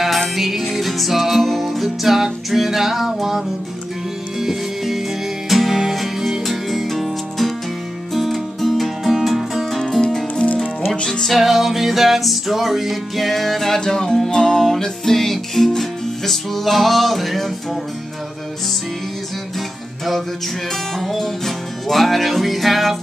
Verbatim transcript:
I need, it's all the doctrine I want to believe. Won't you tell me that story again? I don't want to think this will all end for another season, another trip home. Why do we have